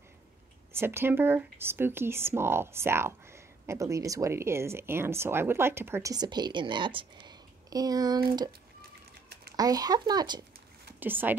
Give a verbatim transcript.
September Spooky Small Sal, I believe is what it is. And so I would like to participate in that. And I have not decided